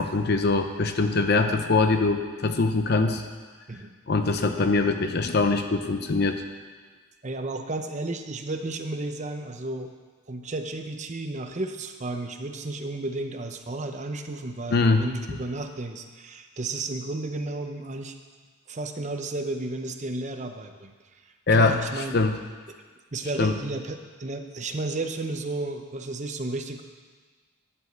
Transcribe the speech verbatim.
irgendwie so bestimmte Werte vor, die du versuchen kannst. Und das hat bei mir wirklich erstaunlich gut funktioniert. Ey, aber auch ganz ehrlich, ich würde nicht unbedingt sagen, also um ChatGPT nach Hilfe zu fragen, ich würde es nicht unbedingt als Faulheit einstufen, weil mm. wenn du drüber nachdenkst, das ist im Grunde genommen eigentlich fast genau dasselbe, wie wenn es dir ein Lehrer beibringt. Ja, ich mein, stimmt. Es wäre stimmt. In der, in der, ich meine, selbst wenn du so, was weiß ich, so ein richtig